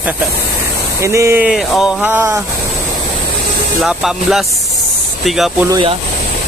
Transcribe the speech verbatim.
Ini Oha delapan belas tiga puluh ya.